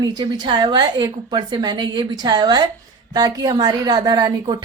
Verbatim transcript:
नीचे बिछाया हुआ है, एक ऊपर से मैंने ये बिछाया हुआ है ताकि हमारी राधा रानी को